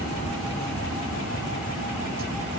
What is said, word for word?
(no speech)